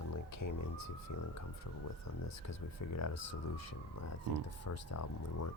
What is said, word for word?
finally came into feeling comfortable with on this, because we figured out a solution. I think mm. the first album we weren't